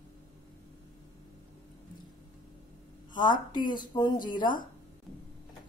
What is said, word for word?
half tea spoon जीरा,